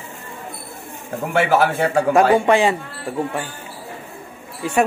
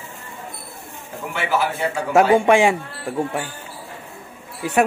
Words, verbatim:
Tagumpay ba kami, sir? Tagumpay? Tagumpayan. Tagumpay. Isang